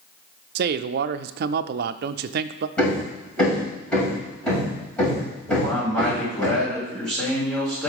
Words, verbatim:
Say, the water has come up a lot, don't you think? But well, I'm mighty glad if you're saying you'll stay.